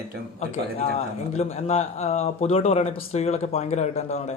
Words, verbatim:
എങ്കിലും എന്നാൽ പൊതുവായിട്ട് പറയുകയാണെങ്കിൽ ഇപ്പോൾ സ്ത്രീകളൊക്കെ ഭയങ്കരമായിട്ട് എന്താ പറയുക